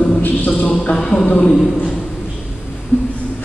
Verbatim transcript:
저쪽 가 하우도리